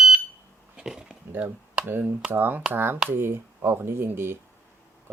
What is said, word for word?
เดิมหนึ่งสองสามสี่โอ้คนนี้ยิงดี